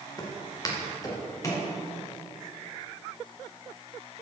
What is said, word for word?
(no speech)